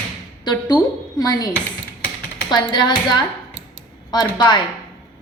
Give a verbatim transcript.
तो टू मनीस, पंद्रह हज़ार और बाय